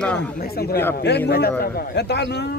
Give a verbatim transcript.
Nah,